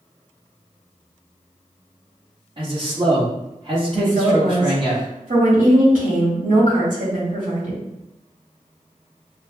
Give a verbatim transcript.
As the slow, hesitating so strokes rang out. For when evening came, no carts had been provided.